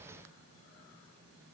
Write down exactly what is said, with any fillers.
(no speech)